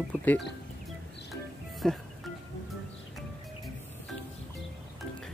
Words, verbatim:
puti.